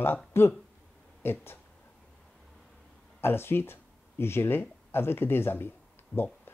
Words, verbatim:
La peut être à la suite gelée avec des amis. Bon.